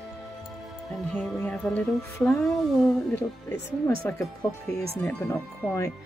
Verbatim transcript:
And here we have a little flower, little, it's almost like a poppy, isn't it, but not quite.